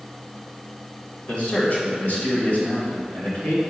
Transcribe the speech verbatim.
The search for the mysterious mountain and the cave